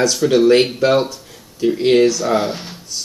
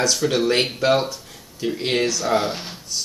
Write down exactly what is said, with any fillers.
As for the leg belt, there is uh,